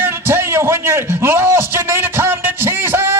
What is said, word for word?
I tell you, when you're lost, you need to come to Jesus.